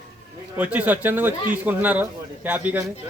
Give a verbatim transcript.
వచ్చి స్వచ్ఛందంగా వచ్చి తీసుకుంటున్నారు హ్యాపీగానే.